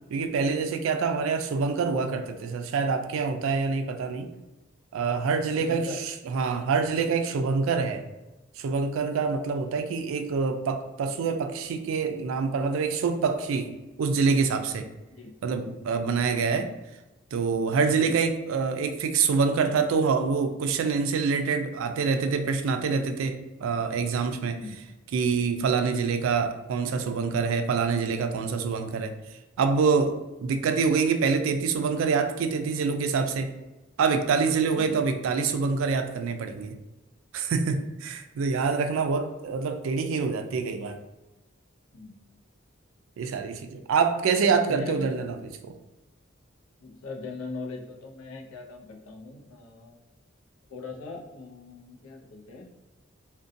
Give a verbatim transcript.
क्योंकि पहले जैसे क्या था, हमारे यहाँ शुभंकर हुआ करते थे सर, शायद आपके यहाँ होता है या नहीं पता नहीं। अ, हर जिले का एक अच्छा। श- हाँ, हर जिले का एक शुभंकर है। शुभंकर का मतलब होता है कि एक पक, पशु या पक्षी के नाम पर, मतलब एक शुभ पक्षी उस जिले के हिसाब से जी। मतलब अ, बनाया गया है। तो हर जिले का एक अ, एक फिक्स शुभंकर था, तो हाँ, वो क्वेश्चन इनसे रिलेटेड आते रहते थे, प्रश्न आते रहते थे एग्जाम्स में, हम्म। कि फलाने जिले का कौन सा शुभंकर है, फलाने जिले का कौन सा शुभंकर है। अब दिक्कत ये हो गई कि पहले तैंतीस शुभंकर याद किए तैंतीस जिलों के हिसाब से, अब इकतालीस जिले हो गए, तो अब इकतालीस शुभंकर याद करने पड़ेंगे। तो याद रखना बहुत मतलब टेढ़ी खीर हो जाती है कई बार, हम्म। ये सारी चीजें आप कैसे याद करते हो जनरल जनरल नॉलेज को? सर जनरल नॉलेज को तो मैं क्या काम करता हूँ, अ, थोड़ा सा अ, क्या बोलते हैं,